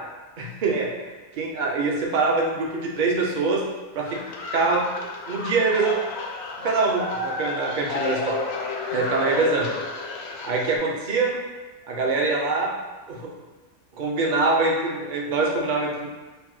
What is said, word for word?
É, quem, ia separava um grupo de três pessoas para ficar um dia revezando cada um na cantina da escola. Aí ficava revezando. Aí o que acontecia? A galera ia lá, combinava, nós combinávamos entre